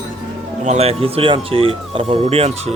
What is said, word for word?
তোমার লাগে খিচুড়ি আনছি, তারপর রুটি আনছি।